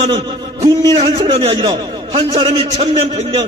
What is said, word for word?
국민 한 사람이 아니라 한 사람이 천명 백명